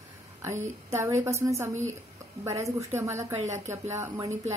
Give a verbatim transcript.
आणि त्यावेळेपासूनच आम्ही बऱ्याच गोष्टी आम्हाला कळल्या की आपला मनी प्लॅन